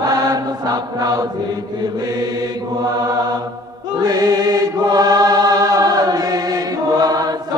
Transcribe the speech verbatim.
Bērnu sapraudzīt līgo, līgo, līgo.